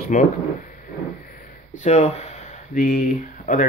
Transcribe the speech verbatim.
smoke. So the other